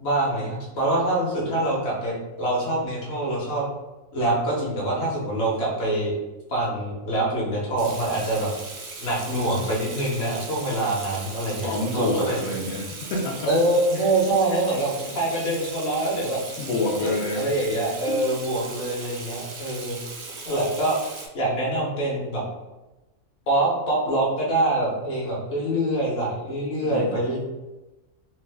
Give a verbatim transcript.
บ้างเลยเพราะว่าถ้าคือถ้าเรากลับไปเราชอบเมทัลเราชอบแรปก็จริงแต่ว่าถ้าสมมติเรากลับไปฟังแรปหรือเมทัลมันอาจจะแบบหนักหน่วงไปนิดนึงนะช่วงเวลานั้นอะไรอย่างเงี้ยถูกอะไรเลยเออใช่ใช่แล้วแบบว่าใครมาดึงคนร้องแล้วเดี๋ยวแบบบวกเลยอะไรอย่างเงี้ยเออบวกเลยอะไรอย่างเงี้ยเออแล้วก็อยากแนะนำเป็นแบบป๊อปป๊อปร้องก็ได้แบบเพลงแบบเรื่อยๆไหลเรื่อยๆไป